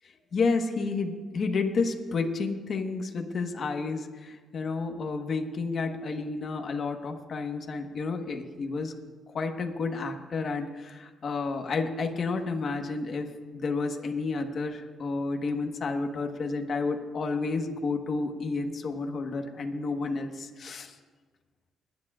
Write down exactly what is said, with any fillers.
Yes, he he did this twitching things with his eyes, you know, uh, winking at Alina a lot of times, and you know, eh, he was quite a good actor, and uh, I I cannot imagine if there was any other uh, Damon Salvatore present. I would always go to Ian Somerhalder and no one else.